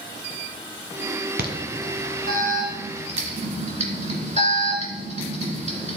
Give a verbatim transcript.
(no speech)